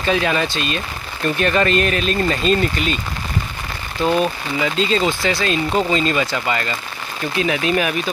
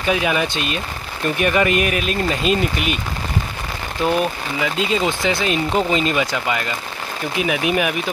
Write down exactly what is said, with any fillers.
निकल जाना चाहिए, क्योंकि अगर ये रेलिंग नहीं निकली तो नदी के गुस्से से इनको कोई नहीं बचा पाएगा, क्योंकि नदी में अभी तो